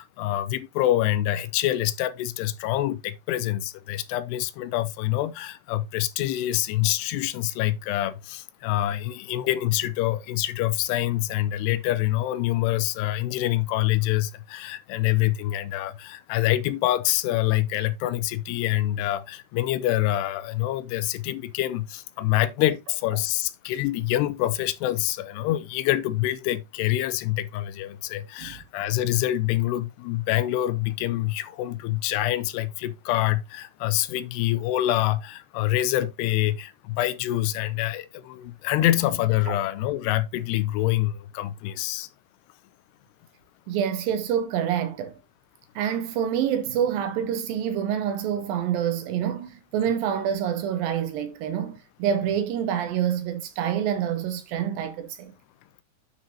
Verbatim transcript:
uh, Wipro and uh, H C L established a strong tech presence. The establishment of you know uh, prestigious institutions like uh, uh, Indian Institute of, Institute of Science, and later you know numerous uh, engineering colleges and everything. And uh, as I T parks uh, like Electronic City and uh, many other, uh, you know, the city became a magnet for skilled young professionals, you know, eager to build their careers in technology, I would say. As a result, Bangalore, Bangalore became home to giants like Flipkart, uh, Swiggy, Ola, uh, Razorpay, Byju's, and uh, um, hundreds of other, uh, you know, rapidly growing companies. Yes, you're so correct. And for me, it's so happy to see women also founders, you know, women founders also rise, like, you know, they're breaking barriers with style and also strength, I could say.